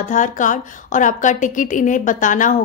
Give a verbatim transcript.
आधार card और आपका ticket इन्हें बताना होगा।